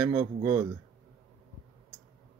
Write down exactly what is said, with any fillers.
name of God.